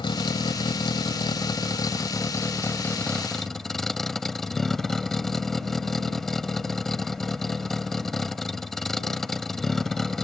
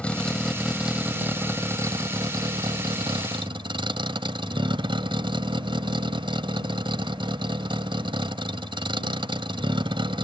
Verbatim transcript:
(no speech)